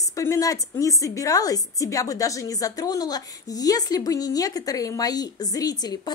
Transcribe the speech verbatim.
вспоминать не собиралась, тебя бы даже не затронула, если бы не некоторые мои зрители.